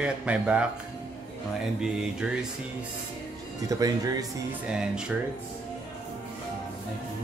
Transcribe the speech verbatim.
At my back, mga N B A jerseys. Dito pa yung jerseys and shirts.